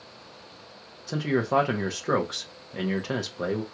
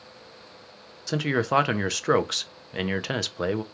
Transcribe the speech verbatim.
Center your thought on your strokes and your tennis play